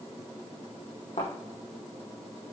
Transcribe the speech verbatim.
(no speech)